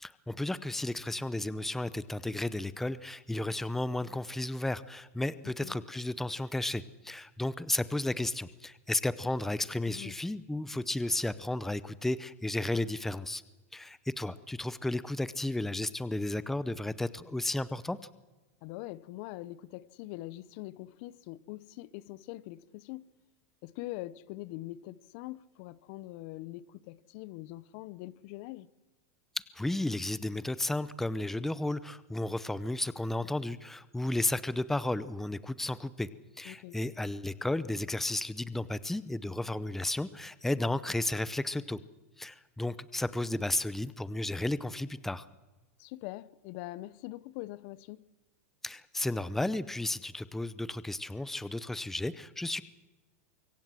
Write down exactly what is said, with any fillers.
On peut dire que si l'expression des émotions était intégrée dès l'école, il y aurait sûrement moins de conflits ouverts, mais peut-être plus de tensions cachées. Donc ça pose la question, est-ce qu'apprendre à exprimer Mhm. suffit ou faut-il aussi apprendre à écouter et gérer les différences? Et toi, tu trouves que l'écoute active et la gestion des désaccords devraient être aussi importantes? Ah bah ouais, pour moi, l'écoute active et la gestion des conflits sont aussi essentielles que l'expression. Est-ce que euh, tu connais des méthodes simples pour apprendre euh, l'écoute active aux enfants dès le plus jeune âge? Oui, il existe des méthodes simples comme les jeux de rôle, où on reformule ce qu'on a entendu, ou les cercles de parole, où on écoute sans couper. Ok. Et à l'école, des exercices ludiques d'empathie et de reformulation aident à ancrer ces réflexes tôt. Donc, ça pose des bases solides pour mieux gérer les conflits plus tard. Super. Et ben merci beaucoup pour les informations. C'est normal, et puis si tu te poses d'autres questions sur d'autres sujets, je suis